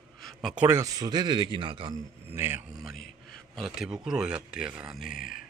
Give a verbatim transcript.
まあこれが素手でできなあかんね、ほんまに。まだ手袋をやってやからね。